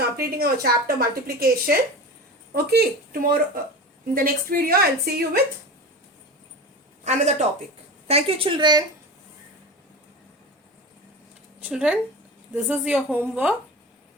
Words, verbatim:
completing our chapter multiplication. Okay, tomorrow uh, in the next video I will see you with another topic. Thank you, children. Children, this is your homework.